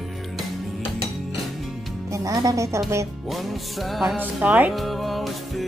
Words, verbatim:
Then add a little bit cornstarch.